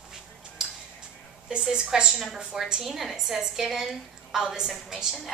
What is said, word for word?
This is question number fourteen, and it says, given all this information,